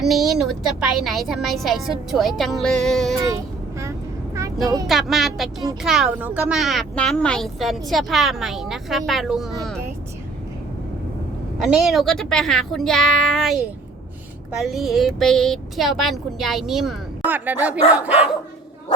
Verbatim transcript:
วันนี้หนูจะไปไหนทำไมใส่ชุดสวยจังเลยหนูกลับมาแต่กินข้าวหนูก็มาอาบน้ำใหม่ใส่เสื้อผ้าใหม่นะคะป้าลุงอันนี้หนูก็จะไปหาคุณยายไปไปเที่ยวบ้านคุณยายนิ่มทอดแล้วเด้อพี่น้องคะ